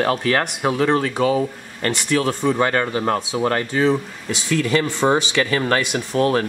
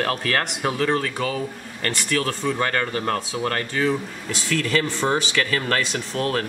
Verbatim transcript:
L P S, he'll literally go and steal the food right out of their mouth. So what I do is feed him first, get him nice and full and